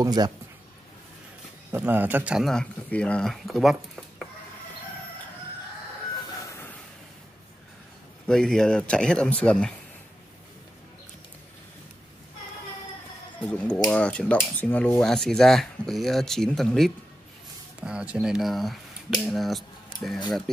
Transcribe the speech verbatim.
vuông dẹp, rất là chắc chắn, là cực kỳ là cơ bắp. Dây thì chạy hết âm sườn này. Sử dụng bộ chuyển động Shimano Ashira với chín tầng lít. À, trên này là để là để gạt